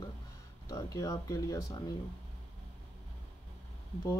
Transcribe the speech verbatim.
ताकि आपके लिए आसानी हो। बहुत